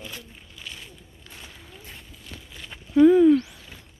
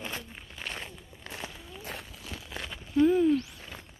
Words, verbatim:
Hmm.